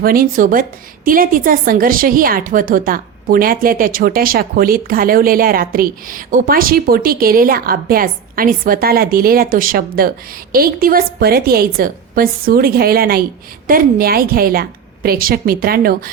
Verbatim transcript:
आठवणींसोबत तिला तिचा संघर्षही आठवत होता. पुण्यातल्या त्या छोट्याशा खोलीत घालवलेल्या रात्री, उपाशी पोटी केलेला अभ्यास आणि स्वतःला दिलेला तो शब्द, एक दिवस परत यायचं, पण सूड घ्यायला नाही तर न्याय घ्यायला. प्रेक्षक मित्रांनो,